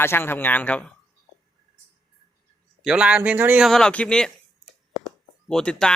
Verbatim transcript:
ช่างทำงานครับเดี๋ยวลากันเพียงเท่านี้ครับสำหรับคลิปนี้โปรดติดตาม